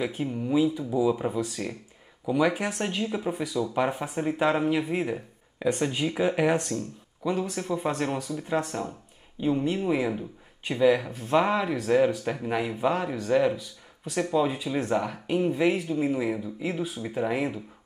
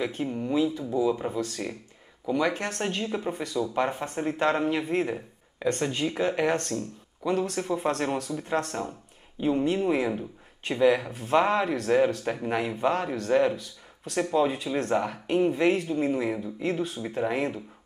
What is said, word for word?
aqui muito boa para você. Como é que é essa dica, professor, para facilitar a minha vida? Essa dica é assim: quando você for fazer uma subtração e o minuendo tiver vários zeros, terminar em vários zeros, você pode utilizar, em vez do minuendo e do subtraindo,